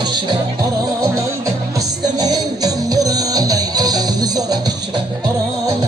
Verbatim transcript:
Aralaydı istemeyen moralaydı. Zora kışra aralaydı.